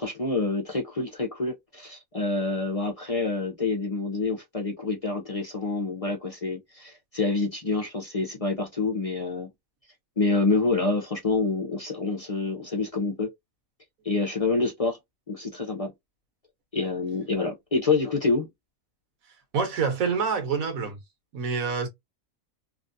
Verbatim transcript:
Franchement, heu, très cool, très cool. Heu, bon après, heu, tu sais, il y a des moments donnés, on fait pas des cours hyper intéressants, bon voilà quoi, c'est c'est la vie d'étudiant, je pense c'est c'est pareil partout, mais heu, mais heu, mais voilà, franchement, on on s'a on se on s'amuse comme on peut et heu, je fais pas mal de sport, donc c'est très sympa et hem et voilà. Et toi, du coup, tu es où? Moi, je suis à Felma, à Grenoble, mais heu